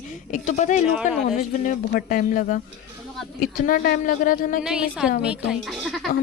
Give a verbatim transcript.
एक तो पता है लोग का नॉनवेज बनने में बहुत टाइम लगा, इतना टाइम लग रहा था ना कि मैं क्या बताऊं।